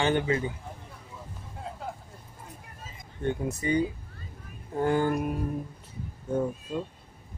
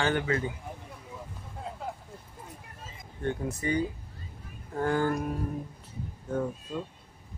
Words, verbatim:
another building you can see, and the